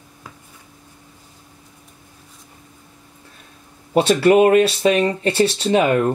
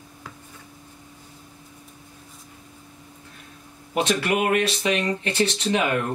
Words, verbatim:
What a glorious thing it is to know